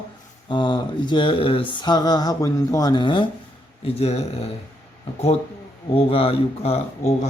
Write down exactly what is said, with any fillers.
어, 이제 사가 하고 있는 동안에 이제 곧 오가 육가 오가